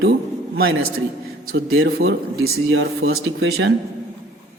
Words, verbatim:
to minus three. So therefore this is your first equation.